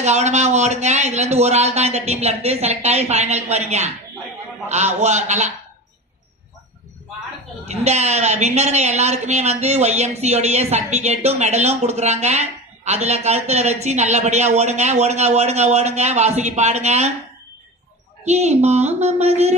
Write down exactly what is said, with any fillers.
கவனமா ஓடுங்க. இதுல இருந்து ஒரு ஆள் தான் இந்த டீம்ல இருந்து செலக்ட் ஆகி ஃபைனலுக்கு வரீங்க. நல்லா இந்த வின்னருங்க எல்லாருக்குமே வந்து ஒய்எம்சி உடைய சர்டிபிகேட்டும் மெடலும் கொடுக்குறாங்க. அதுல கருத்துல வச்சு நல்லபடியா ஓடுங்க ஓடுங்க ஓடுங்க ஓடுங்க வாசுகி பாடுங்க. ஏ மாமா மதுரை